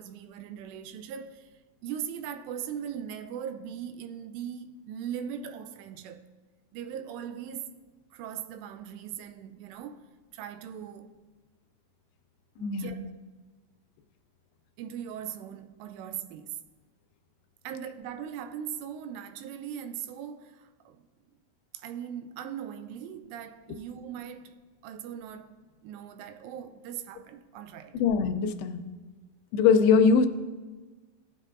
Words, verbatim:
we were in relationship, you see that person will never be in the limit of friendship. They will always cross the boundaries and, you know, try to Yeah. get into your zone or your space. And th- that will happen so naturally and so, uh, I mean, unknowingly that you might also not know that, oh, this happened. All right. Yeah, I understand. Because you're used